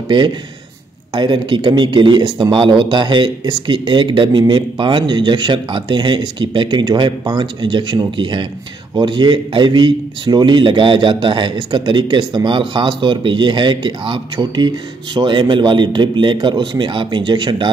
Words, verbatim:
पे आयरन की कमी के लिए इस्तेमाल होता है। इसकी एक डब्बी में पाँच इंजेक्शन आते हैं। इसकी पैकिंग जो है पाँच इंजेक्शनों की है और ये आईवी स्लोली लगाया जाता है। इसका तरीका इस्तेमाल ख़ास तौर पे ये है कि आप छोटी सौ एम एल वाली ड्रिप लेकर उसमें आप इंजेक्शन डाल